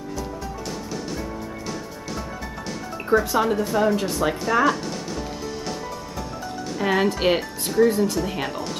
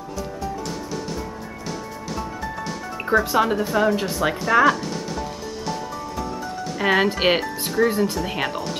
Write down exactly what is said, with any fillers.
It grips onto the phone just like that, and it screws into the handle.